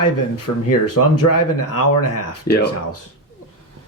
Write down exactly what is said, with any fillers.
driving from here. So I'm driving an hour and a half to yep. his house.